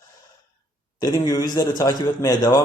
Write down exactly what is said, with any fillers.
Dediğim gibi bizleri takip etmeye devam